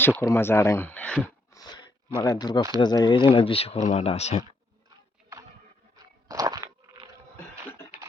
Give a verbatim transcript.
विश्वकर्मा जादों मालाय दुर्गा फुजा जायो जोंना विश्वकर्मा दासो